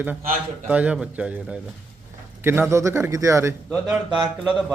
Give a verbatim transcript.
ਇਹਦਾ ਹਾਂ ਛੋਟਾ ਤਾਜ਼ਾ ਬੱਚਾ ਜਿਹੜਾ ਇਹਦਾ ਕਿੰਨਾ ਦੁੱਧ ਕਰਕੇ ਤਿਆਰ ਹੈ ਦੁੱਧ ਦਸ ਕਿਲੋ ਦਾ